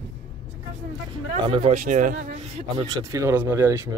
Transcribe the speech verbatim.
A my właśnie, a my przed chwilą rozmawialiśmy